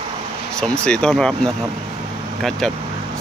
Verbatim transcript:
สมศรีต้อนรับนะครับการจัด